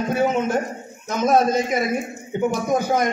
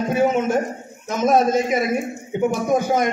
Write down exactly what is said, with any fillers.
താല്പര്യവും കൊണ്ട് നമ്മൾ അതിലേക്ക് ഇറങ്ങി. ഇപ്പോൾ പത്ത് വർഷമായിട്ട്